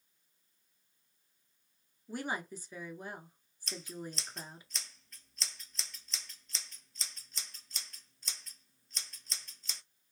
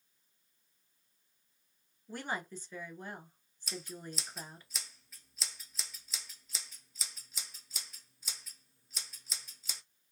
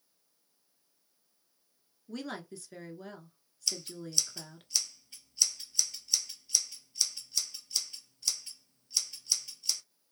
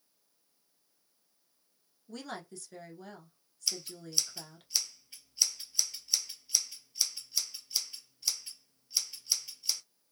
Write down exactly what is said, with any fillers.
"We like this very well," said Julia Cloud.